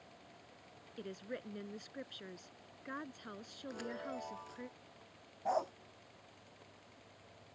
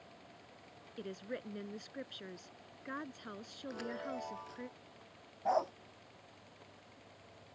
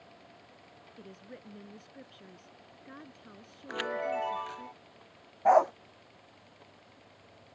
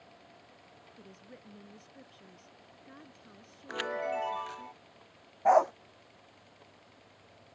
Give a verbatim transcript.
It is written in the scriptures, God's house shall be a house of prayer.